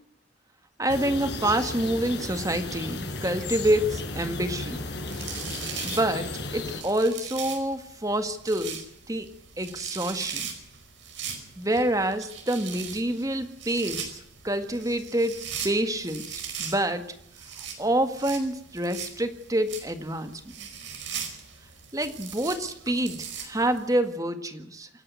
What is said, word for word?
I think a fast moving society cultivates ambition, but it also fosters the exhaustion. Whereas the medieval pace cultivated patience but often restricted advancement. Like both speed have their virtues,